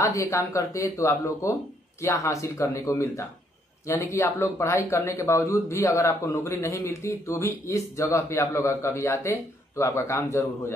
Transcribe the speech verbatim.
बाद ये काम करते तो आप लोग को क्या हासिल करने को मिलता, यानी कि आप लोग पढ़ाई करने के बावजूद भी अगर आपको नौकरी नहीं मिलती तो भी इस जगह पे आप लोग कभी आते तो आपका काम जरूर हो जाता।